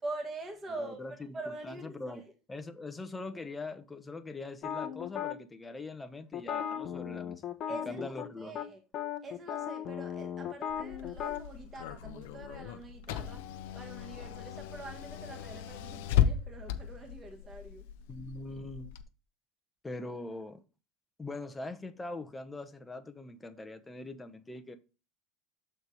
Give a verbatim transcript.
Por eso, otra por- para un circunstancia, pero vale. aniversario. Eso, eso solo quería, co- solo quería decir la cosa para que te quedara ahí en la mente y ya dejarlo sobre la mesa. Me Ese encantan los lo relojes. sé, eso lo sé, pero eh, aparte de reloj como guitarra, tampoco te voy a regalar una guitarra para un aniversario. O sea, probablemente te la regale para un cumpleaños, pero no para un aniversario. Mm, Pero, bueno, ¿sabes qué estaba buscando hace rato que me encantaría tener y también te dije que